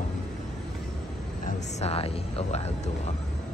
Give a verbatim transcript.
áo dài, ô áo tua.